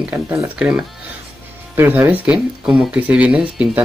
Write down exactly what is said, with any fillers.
Me encantan las cremas. Pero ¿sabes qué? Como que se viene despintando